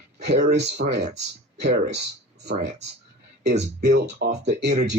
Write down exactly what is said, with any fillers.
Paris, France, Paris, France is built off the energy